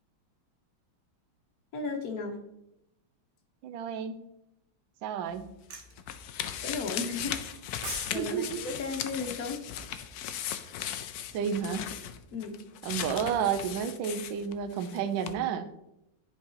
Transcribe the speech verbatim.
Hello chị Ngọc, Hello em, sao rồi? vẫn ổn. Rồi dạo này chị có xem phim gì không? Phim hả? Ừ. Hôm bữa ờ, chị mới xem phim ờ, Companion á.